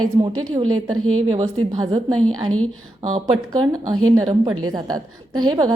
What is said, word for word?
Size मोठे ठेवले तर हे व्यवस्थित भाजत नाही आणि पटकन हे नरम पडले जातात. तर हे बघा